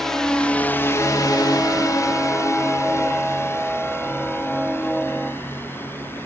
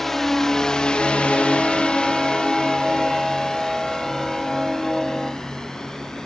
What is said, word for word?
(no speech)